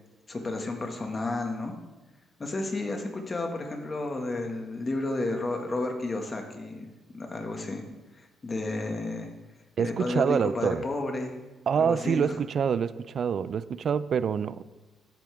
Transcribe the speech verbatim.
superación personal, ¿no? No sé si has escuchado, por ejemplo, del libro de Ro- Robert Kiyosaki, algo así, de He El padre escuchado al rico, padre autor. pobre, algo Ah, sí, así, lo he ¿no? escuchado, lo he escuchado, lo he escuchado, pero no.